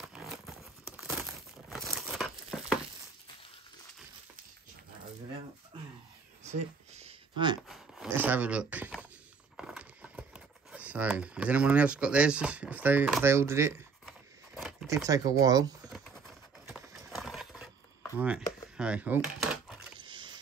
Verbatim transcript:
It out. See? Right, let's have a look. So, has anyone else got theirs if they if they ordered it? It did take a while. Right, hey, oh.